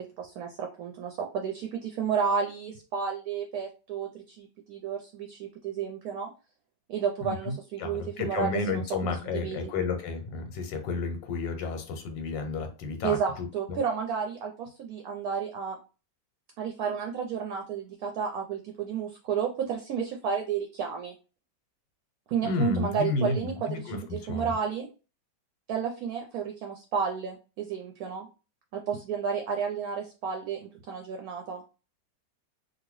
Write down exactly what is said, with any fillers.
possono essere appunto, non so, quadricipiti femorali, spalle, petto, tricipiti, dorso, bicipiti, esempio, no, e dopo vai, non lo Mh-mh, so, sui chiaro, glutei che più o femorali se meno non so come insomma è è suddividi. quello che mhmm, sì, sì, è quello in cui io già sto suddividendo l'attività, Esatto, giusto? però magari al posto di andare a a rifare un'altra giornata dedicata a quel tipo di muscolo, potresti invece fare dei richiami. Quindi appunto Mh, magari tu dimmi alleni i dimmi come quadricipiti funziona. femorali e alla fine fai un richiamo spalle, esempio, no, al posto di andare a riallenare spalle in tutta una giornata.